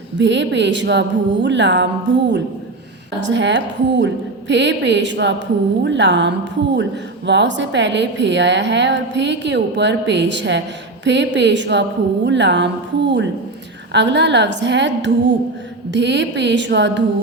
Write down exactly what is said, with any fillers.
भे पेशवा भू लाम भूल है फूल, फे पेशवा फू लाम फूल। वाव से पहले फे आया है और फे के ऊपर पेश है, फे पेशवा फू लाम फूल। अगला लफ्ज़ है धूप, धे पेशवा धूप